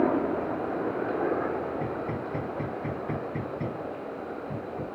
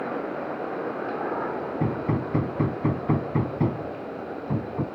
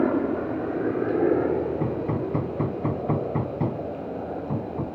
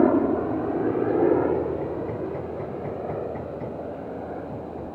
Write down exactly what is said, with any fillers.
(no speech)